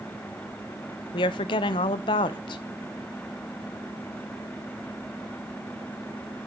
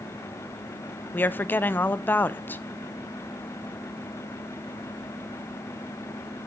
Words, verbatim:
We are forgetting all about it.